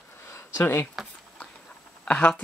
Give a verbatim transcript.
So anyway, I have to